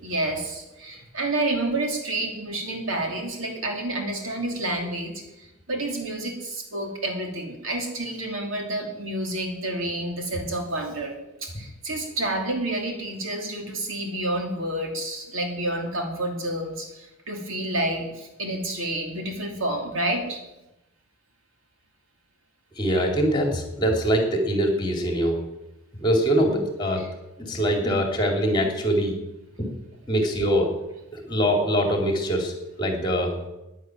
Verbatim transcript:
Yes. And I remember a street musician in Paris, like I didn't understand his language, but his music spoke everything. I still remember the music, the rain, the sense of wonder. Since traveling really teaches you to see beyond words, like beyond comfort zones, to feel life in its raw, beautiful form, right? Yeah, I think that's that's like the inner peace in you, because you know, but, uh, it's like the traveling actually mix your lot lot of mixtures, like the